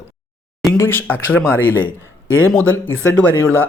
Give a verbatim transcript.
English അക്ഷരമാലയിലെ A മുതൽ Z വരെയുള്ള